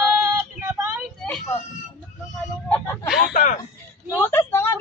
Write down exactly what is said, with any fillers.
Pinabahay eh. Butas na nga.